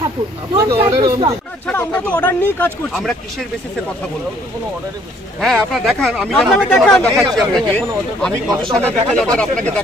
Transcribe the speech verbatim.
আমরা কিসের বেসিসে কথা বলবো? হ্যাঁ আপনারা দেখান, আমি দেখাচ্ছি আপনাকে, আমি কমিশনের দেখানোর আপনাকে